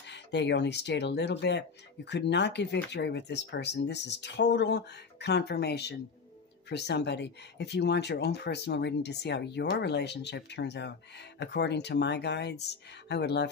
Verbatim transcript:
They only stayed a little bit. You could not get victory with this person. This is total confirmation for somebody. If you want your own personal reading to see how your relationship turns out, according to my guides, I would love